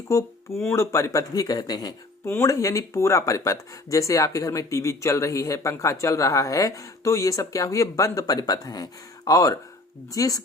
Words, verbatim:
को पूर्ण परिपथ भी कहते हैं। पूर्ण यानी पूरा परिपथ। जैसे आपके घर में टीवी चल रही है, पंखा चल रहा है, तो ये सब क्या हुए? बंद परिपथ हैं। और जिस